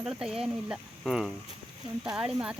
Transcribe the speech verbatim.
ಮಗಳ ತಯ್ಯನೂ ಇಲ್ಲ ಒಂದು ತಾಳಿ ಮಾತ್ರ